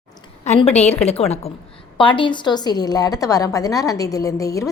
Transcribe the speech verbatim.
அன்பு நேயர்களுக்கு வணக்கம். பாண்டியன் ஸ்டோர் சீரியலில் அடுத்த வாரம் பதினாறாம் தேதியிலிருந்து இருபத்தி